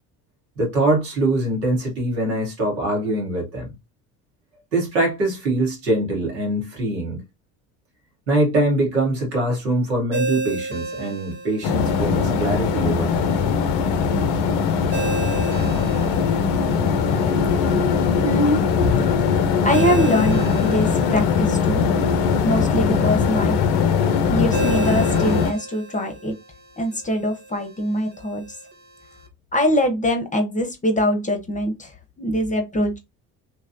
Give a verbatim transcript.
The thoughts lose intensity when I stop arguing with them. This practice feels gentle and freeing. Nighttime becomes a classroom for mental patience, and patience brings clarity over time. I have learned this practice too, mostly because night gives me the stillness to try it instead of fighting my thoughts. I let them exist without judgment. This approach